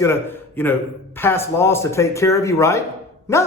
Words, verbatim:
going to, you know, pass laws to take care of you, right?